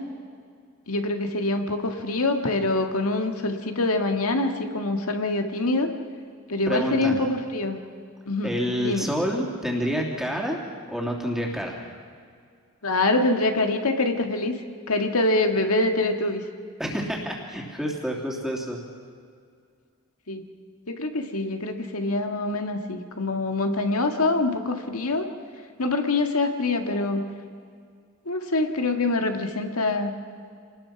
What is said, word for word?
Yo creo que sería un poco frío, pero con un solcito de mañana, así como un sol medio tímido, pero igual sería un Pregunta, poco frío. Ujú, ¿el dime. sol tendría cara o no tendría cara? Claro, tendría carita, carita feliz, carita de bebé de Teletubbies. Justo, justo eso. Sí, yo creo que sí, yo creo que sería más o menos así, como montañoso, un poco frío. No porque yo sea fría, pero no sé, creo que me representa